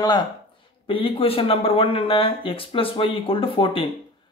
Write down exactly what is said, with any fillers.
இப்போ equation number one என்ன, X plus Y equal to fourteen.